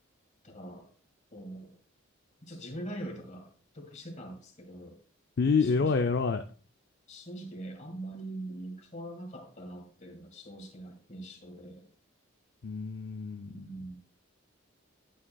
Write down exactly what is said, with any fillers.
だから、こう、一応事務内容とか取得してたんですけど、えー、正直、偉い偉正直ね、あんまり変わらなかったなっていうのが正直な印象で、い。うーん。うん